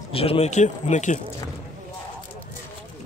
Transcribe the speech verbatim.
Жармайке, мінеке.